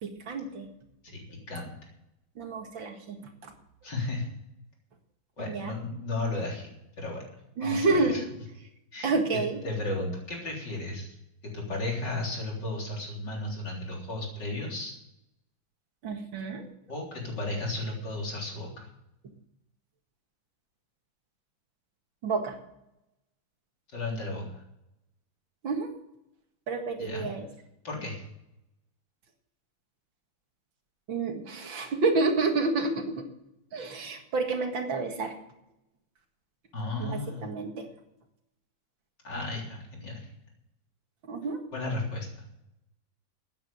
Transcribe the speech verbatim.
Picante. Sí, picante. No me gusta el ají. Bueno, no, ¿Ya? no hablo de ají, pero bueno, vamos a ver. Te, Ok. te pregunto, ¿qué prefieres? ¿Que tu pareja solo pueda usar sus manos durante los juegos previos? Ujú. ¿O que tu pareja solo pueda usar su boca? Boca. Solamente la boca. Ujú. ¿Ya? Preferiría eso. ¿Por qué? Mm. Porque me encanta besar, Ah, básicamente. ah, ya, genial, genial. Ujú. Buena respuesta.